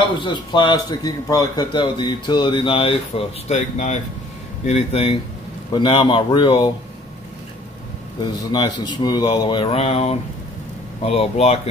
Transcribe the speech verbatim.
That was just plastic. You can probably cut that with a utility knife, a steak knife, anything. But now my reel is nice and smooth all the way around. My little block